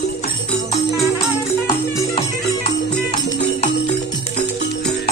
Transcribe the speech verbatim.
(no speech)